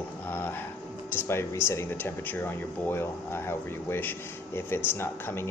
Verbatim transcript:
uh, just by resetting the temperature on your boil uh, however you wish. If it's not coming